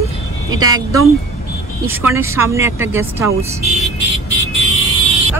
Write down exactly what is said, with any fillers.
এটা একদম ইস্কনের সামনে একটা গেস্ট হাউস।